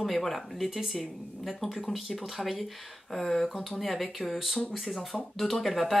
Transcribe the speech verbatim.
Mais voilà, l'été c'est nettement plus compliqué pour travailler euh, quand on est avec euh, son ou ses enfants. D'autant qu'elle va pas